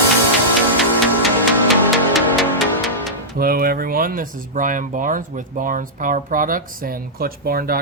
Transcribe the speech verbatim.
Hello everyone, this is Brian Barnes with Barnes Power Products and Clutch Barn dot com.